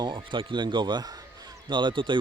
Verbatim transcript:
O ptaki lęgowe, no ale tutaj